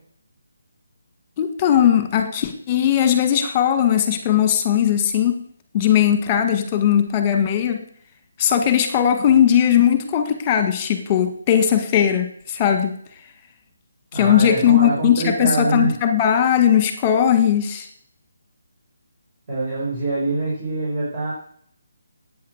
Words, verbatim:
Então, aqui às vezes rolam essas promoções assim, de meia entrada, de todo mundo pagar meia. Só que eles colocam em dias muito complicados, tipo terça-feira, sabe? Que é um Ah, dia é, que com- é normalmente a pessoa complicado, tá no né? trabalho, nos corres. É, é um dia ali, né, que ainda tá.